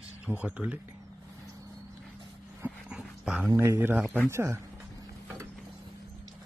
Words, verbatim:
Sukat uli. Parang nahihirapan siya.